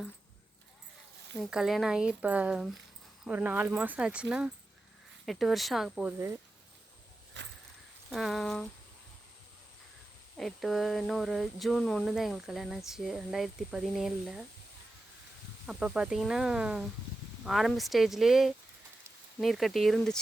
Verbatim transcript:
எனக்கு கல்யாணம் ஆகி இப்போ ஒரு நாலு மாதம் ஆச்சுன்னா எட்டு வருஷம் ஆக போகுது. எட்டு இன்னொரு ஜூன் ஒன்று தான் எங்களுக்கு கல்யாணம் ஆச்சு, ரெண்டாயிரத்தி பதினேழில். அப்போ பார்த்திங்கன்னா ஆரம்ப ஸ்டேஜ்லேயே நீர்க்கட்டி இருந்துச்சு.